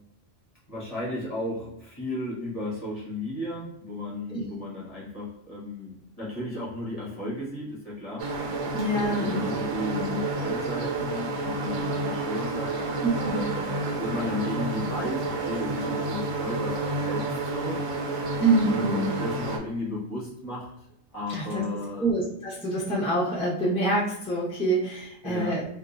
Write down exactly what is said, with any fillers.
Wahrscheinlich auch viel über Social Media, wo man wo man dann einfach, ähm, natürlich auch nur die Erfolge sieht, ist ja klar. Und Ja. nicht die die Kehrseiten und die die die schönen Seiten. Mhm. Ähm, wenn man dann irgendwie weiß: „Okay, das ist jetzt nicht alles glänzt so“, Mhm, ähm, und sich mhm. dessen auch irgendwie bewusst macht, Ach, das ist aber gut, dass du das dann auch, äh, bemerkst, so, okay, äh Ja.